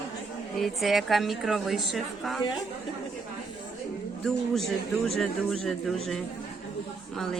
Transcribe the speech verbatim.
Дивіться, яка мікровишивка. Дуже, дуже, дуже, дуже маленька.